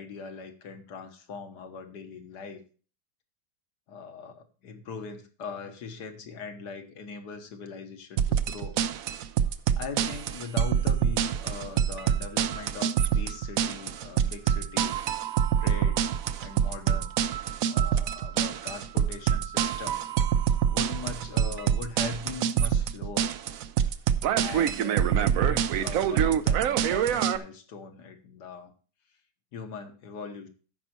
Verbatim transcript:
idea like can transform our daily life, uh, improving uh, efficiency and like enable civilization to grow. I think without the we uh, the development of these city, uh, big cities, trade, and modern uh, our transportation system would much uh, would have been much slower. Last week, you may remember, we told you, well, here we are. Milestone in the human evolution.